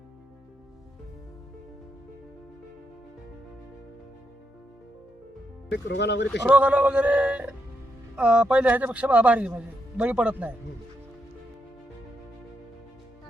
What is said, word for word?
रोगाला वगैरे रोगाला वगैरे पहिल्या ह्याच्यापेक्षा भारी म्हणजे बळी पडत नाही.